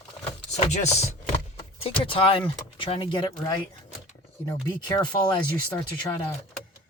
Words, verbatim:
So just take your time trying to get it right. You know, be careful as you start to try to